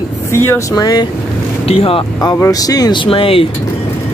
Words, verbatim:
Fire smage. De har appelsinsmag,